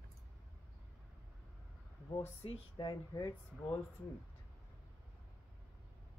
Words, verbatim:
Wo sich dein Herz wohlfühlt.